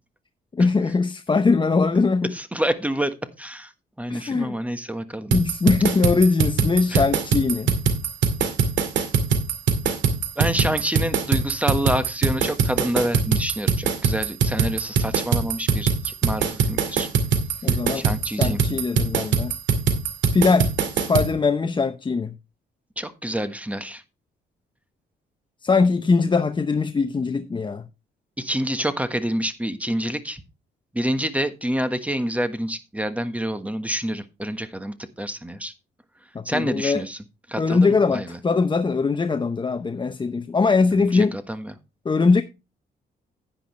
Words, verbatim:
Spider-Man olabilir mi? Spider-Man. Aynı film ama neyse bakalım. X-Men'in Origins'mi Shang-Chi mi? Ben Shang-Chi'nin duygusallığı, aksiyonu çok tadında verdiğini düşünüyorum. Çok güzel, senaryosu saçmalamamış bir Marvel filmidir. O zaman Shang-Chi'ciyim. Shang-Chi dedim ben de. Final. Spider-Man mi Shang-Chi mi? Çok güzel bir final. Sanki ikinci de hak edilmiş bir ikincilik mi ya? İkinci çok hak edilmiş bir ikincilik. Birinci de dünyadaki en güzel birinciliklerden biri olduğunu düşünürüm. Örümcek Adam'ı tıklarsan eğer. Sen ne düşünüyorsun? Katıldın Örümcek mı? Adam'a Vay be. tıkladım zaten. Örümcek Adam'dır abi benim en sevdiğim film. Ama en sevdiğim film Örümcek Adam ya. Örümcek